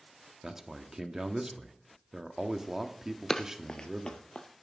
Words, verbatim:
That's why it came down this way. There are always a lot of people fishing in the river.